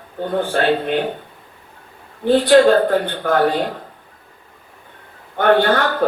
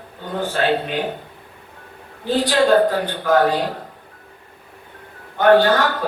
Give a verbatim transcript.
दोनों साइड में नीचे गर्दन झुका लें और यहाँ पर